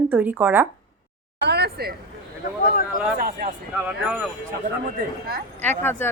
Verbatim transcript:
তৈরি করা। এক হাজার